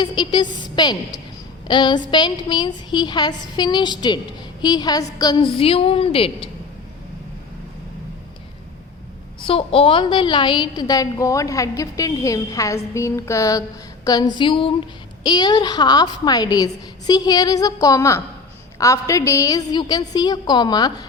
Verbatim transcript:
It is spent. Uh, spent means he has finished it. He has consumed it. So all the light that God had gifted him has been uh, consumed. Ere half my days. See, here is a comma. After days you can see a comma,